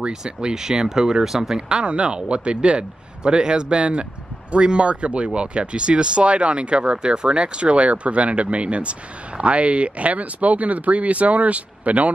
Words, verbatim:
recently shampooed or something. I don't know what they did, but it has been remarkably well kept. You see the slide awning cover up there for an extra layer of preventative maintenance. I haven't spoken to the previous owners, but don't